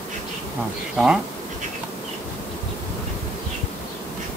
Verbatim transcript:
așa.